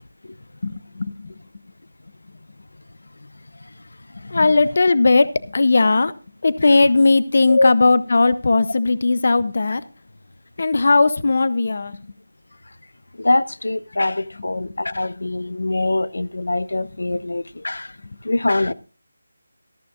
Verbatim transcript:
A little bit, yeah. It made me think about all possibilities out there and how small we are. That's deep rabbit hole. I have been more into lighter fare lately, to be honest.